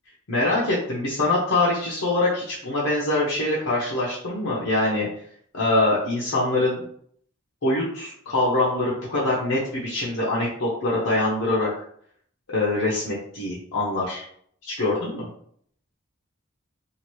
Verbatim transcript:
Merak ettim. Bir sanat tarihçisi olarak hiç buna benzer bir şeyle karşılaştın mı? Yani, eee, insanların soyut kavramları bu kadar net bir biçimde anekdotlara dayandırarak, eee, resmettiği anlar. Hiç gördün mü?